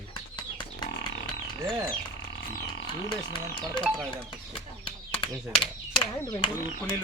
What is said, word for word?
ఏ